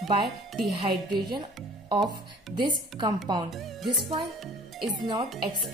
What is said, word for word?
by dehydration of this compound. This one is not expressed